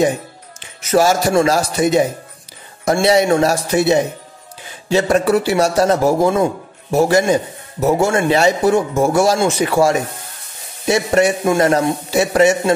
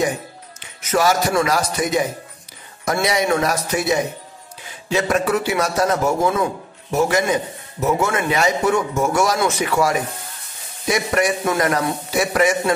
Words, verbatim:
જાય, સ્વાર્થનો નાશ થઈ જાય, અન્યાયનો નાશ થઈ જાય, જે પ્રકૃતિ માતાના ભોગોનું ભોગેને ભોગોને ન્યાયપૂર્વક ભોગવાનું શીખવાડે તે પ્રયત્નોના નામ તે પ્રયત્ન